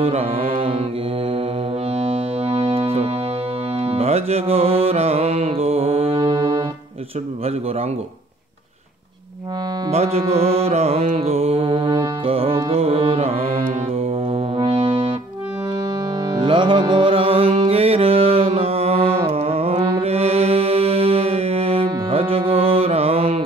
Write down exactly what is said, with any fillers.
गौरांग भज Gauranga, it should be भज गौरांगो, भज गौरांगो कहो गौरांगो, लह गौरांगीर नाम रे, भज गौरांग